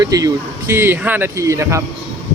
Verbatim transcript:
ก็จะอยู่ที่ห้านาทีนะครับ